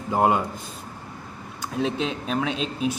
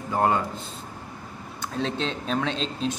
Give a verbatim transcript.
Dollars. એટલે કે એમણે એક